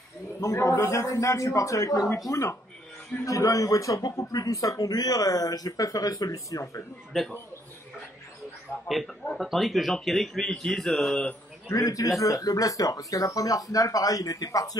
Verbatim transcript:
Donc en deuxième finale, je suis parti avec le Wipoon, qui donne une voiture beaucoup plus douce à conduire, et j'ai préféré celui-ci en fait. D'accord. Et tandis que Jean-Pierrick, lui, utilise... Euh, lui, il utilise le, le Blaster, parce qu'à la première finale, pareil, il était parti